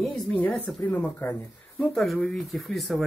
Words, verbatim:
не изменяется при намокании. Ну, также вы видите флисовая